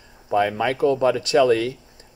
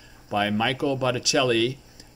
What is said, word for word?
by Michael Botticelli,